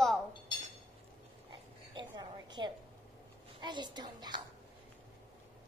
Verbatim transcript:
Whoa. It's not really cute. I just don't know.